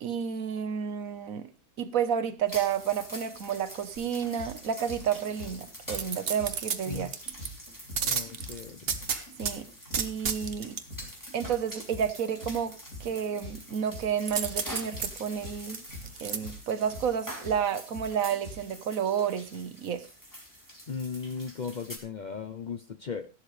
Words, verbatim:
Y, mm, y pues ahorita ya van a poner como la cocina, la casita re linda, re linda, tenemos que ir de viaje. Ah, chévere. Sí, y entonces ella quiere como que no quede en manos del señor que pone el, el, pues las cosas, la, como la elección de colores y, y eso. Mm, como para que tenga un gusto chévere.